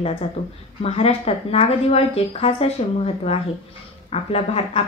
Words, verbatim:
जातो। महाराष्ट्रात नागदिवाळीचे खास असे महत्त्व आहे। आपला भार